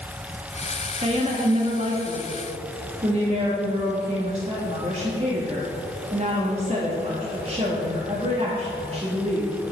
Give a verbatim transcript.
Diana had never liked her. When the American girl became her stepmother, she hated her, and not only said as much, but showed in her every action she believed